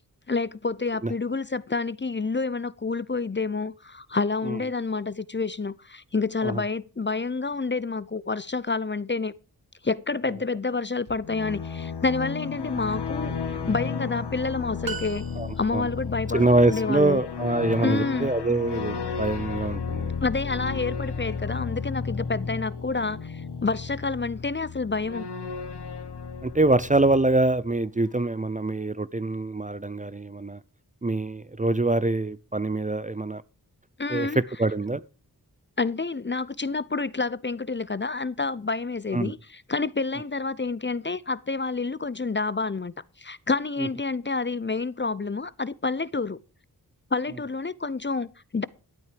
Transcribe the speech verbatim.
లేకపోతే ఆ మ పిడుగుల శబ్దానికి ఇల్లు ఏమన్నా కూలిపోయిద్దేమో, అలా హ్మ్. ఉండేదనమాట సిట్యుయేషను. ఇంక చాలా ఆహా! భయ భయంగా ఉండేది మాకు వర్షాకాలం అంటేనే. ఎక్కడ పెద్ద హ్మ్. పెద్ద వర్షాలు పడతాయా అని. దానివల్ల ఏంటంటే మాకు భయం కదా! పిల్లలం అసలకే. అవును. అమ్మ అవును. వాళ్ళు కూడా చిన్న భయపడుతూ వయసులో ఉండేవాళ్ళు. ఆహ్, ఏమన్నా హ్మ్. జెప్తే అదే ఇది భయంగా ఉంటుంది గదా! అదే అలా ఏర్పడిపోయేది కదా! అందుకే నాకింక పెద్దయినాక కూడా వర్షాకాలం అంటేనే అసలు భయము. అంటే వర్షాల వల్లగా మీ జీవితం ఏమన్నా మీ రొటీన్ మారడం గాని, ఏమన్నా మీ రోజువారీ పని మీద ఏమన్నా హ్మ్. ఎఫెక్ట్ పడిందా? అంటే నాకు చిన్నప్పుడు ఇట్లాగా పెంకుటిల్లు కదా! అంత భయమేసేది. హ్మ్. కానీ హ్మ్. పెళ్లయిన తర్వాత ఏంటి అంటే అత్తయ్య వాళ్ళ ఇల్లు కొంచెం డాబా అనమాట. కానీ హుహు. ఏంటి అంటే అది మెయిన్ ప్రాబ్లము అది పల్లెటూరు. హ్మ్. పల్లెటూరులోనే కొంచెం డ